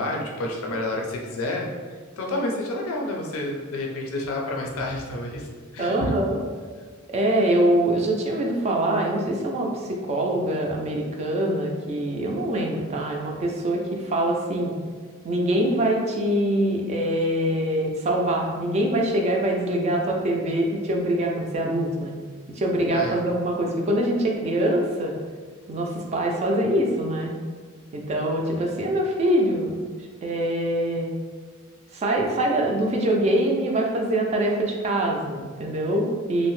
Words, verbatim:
A gente pode trabalhar da hora que você quiser, então talvez seja legal, né, você de repente deixar pra mais tarde, talvez. Aham. É, eu eu já tinha ouvido falar, eu não sei se é uma psicóloga americana que eu não lembro, tá, é uma pessoa que fala assim: "Ninguém vai te, eh, salvar, ninguém vai chegar e vai desligar a tua T V e te obrigar quando você é adulto, né, e te obrigar a fazer alguma coisa", porque quando a gente é criança, os nossos pais fazem isso, né. Então, tipo assim: "Ah, meu filho, eh, sai sai da do videogame e vai fazer a tarefa de casa", entendeu. E